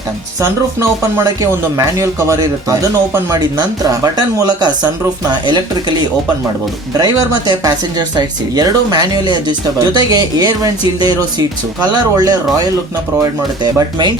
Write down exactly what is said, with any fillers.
Sun roof ನ open ಮಾಡಕ್ಕೆ ಒಂದು ಮ್ಯಾನ್ಯುಯಲ್ ಕವರ್ ಇರುತ್ತೆ. ಅದನ್ನು ಓಪನ್ ಮಾಡಿದ ನಂತರ ಬಟನ್ ಮೂಲಕ ಸನ್ ರೂಫ್ ನ ಎಲೆಕ್ಟ್ರಿಕಲಿ ಓಪನ್ ಮಾಡಬಹುದು. ಡ್ರೈವರ್ ಮತ್ತೆ ಪ್ಯಾಸೆಂಜರ್ ಸೈಡ್ ಸೀಟ್ ಎರಡು ಮ್ಯಾನ್ಯುಯಲಿ ಅಡ್ಜಸ್ಟಬಲ್, ಜೊತೆಗೆ ಏರ್ ವೆಂಟ್ಸ್ ಇಲ್ಲದೆ ಇರೋ ಸೀಟ್ಸ್. ಕಲರ್ ಒಳ್ಳೆ ರಾಯಲ್ ಲುಕ್ ನ ಪ್ರೊವೈಡ್ ಮಾಡುತ್ತೆ, ಬಟ್ ಮೈಂಟೆನೆನ್ಸ್